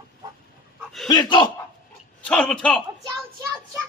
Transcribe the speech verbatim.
别走，跳什么跳？跳跳跳！